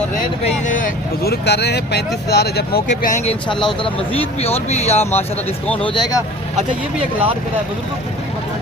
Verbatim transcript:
Rate भाई बुजुर्ग कर रहे हैं पैंतीस हज़ार। जब मौके पे आएंगे इंशाल्लाह ताला मजीद भी और भी यहाँ माशाल्लाह डिस्काउंट हो जाएगा। अच्छा ये भी एक लाल कलर है बुजुर्गों